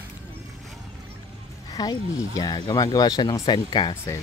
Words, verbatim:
Hi, Lia. Gumagawa siya ng sandcastle.